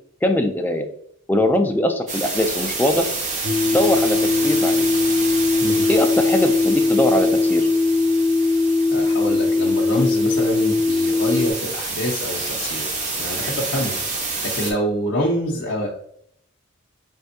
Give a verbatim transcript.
كمل القرايه، ولو الرمز بيأثر في الاحداث ومش واضح دور على تفسير بعدين. ايه اكتر حاجه بتخليك تدور على تفسير؟ هقول لك لما الرمز مثلا يغير في الاحداث او التفسير، يعني بحب افهمه، لكن لو رمز أو